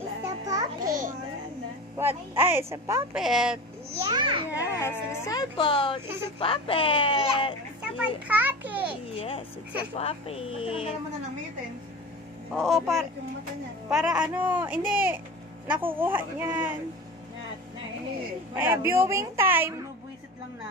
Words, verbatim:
It's a puppet. What? Ah, it's a puppet. Yeah. Yes, it's a sailboat. It's a puppet. Yeah, it's a yeah. puppet. Yes, it's a puppet. Oo, para, para ano, hindi, nakukuha niyan. Ay, viewing time.